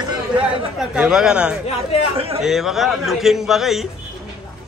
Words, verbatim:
हे बघा ना, हे बघा लुकिंग बघा ही